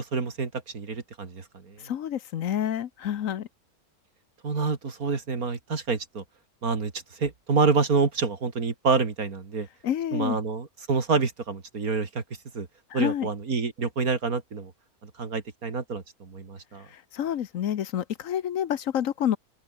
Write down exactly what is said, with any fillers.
それも選択肢に入れるって感じですかね。そうですね。はい。となるとそうですね、まあ、確かにちょっと、まあ、あの、ちょっとせ泊まる場所のオプションが本当にいっぱいあるみたいなんで、えちょっと、まあ、あえ、の、そのサービスとかもちょっといろいろ比較しつつ、どれがこう、はい。あの、いい旅行になるかなっていうのも、あの、考えていきたいなというのはちょっと思いました。そうですね。で、その行かれるね、場所がどこの